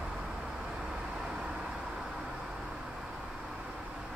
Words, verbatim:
(no speech)